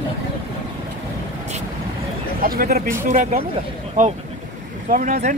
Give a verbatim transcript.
අපි මෙතන පින්තූරයක් ගමුද? ඔව්. ස්වාමීන් වහන්සේ